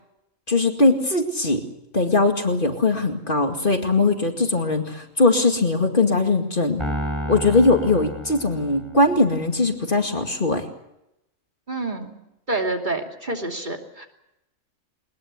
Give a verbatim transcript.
就是对自己的要求也会很高，所以他们会觉得这种人做事情也会更加认真。我觉得有有这种观点的人其实不在少数，哎。嗯，对对对，确实是。